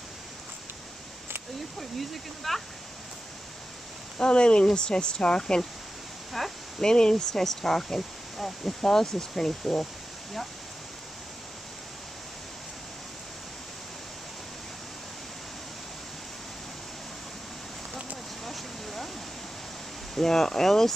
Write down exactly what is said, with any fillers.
Are you putting music in the back? Oh, maybe he starts talking. Huh? Maybe he starts talking. Oh. The falls is pretty cool. Yep. Not much mushroom around. No, I always